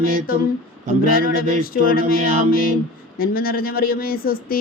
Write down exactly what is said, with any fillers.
നന്മ നിറഞ്ഞ മറിയമേ സ്വസ്തി